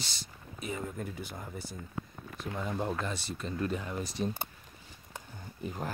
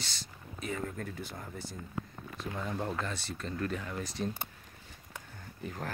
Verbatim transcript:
Yeah, we're going to do some harvesting. So, Madam Bao gas, you can do the harvesting. If I